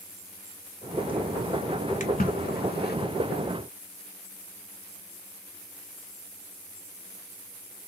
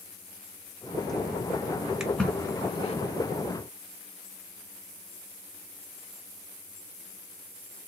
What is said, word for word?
(no speech)